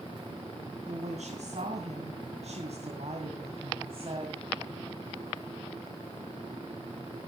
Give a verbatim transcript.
And when she saw him, she was delighted with him and said,